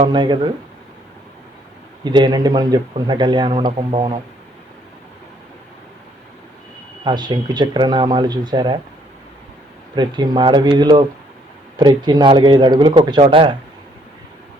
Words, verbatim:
ఉన్నాయి కదా, ఇదేనండి మనం చెప్పుకుంటున్న కళ్యాణ మండపం భవనం. ఆ శంకు చక్ర నామాలు చూసారా? ప్రతి మాడ వీధిలో ప్రతి నాలుగైదు అడుగులకు ఒక చోట